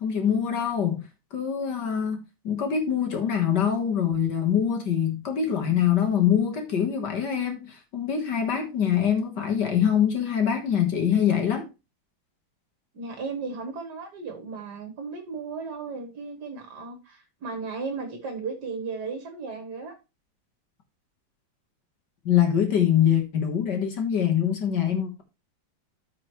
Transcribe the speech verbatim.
không chịu mua đâu. Cứ, a, có biết mua chỗ nào đâu, rồi, ờ, mua thì có biết loại nào đâu mà mua, các kiểu như vậy á em. Không biết hai bác nhà em có phải vậy không chứ hai bác nhà chị hay vậy lắm. Nhà em thì không có nói ví dụ mà không biết mua ở đâu này kia kia nọ, mà nhà em mà chỉ cần gửi tiền về là đi sắm vàng rồi đó. Là gửi tiền về đủ để đi sắm vàng luôn, sao nhà em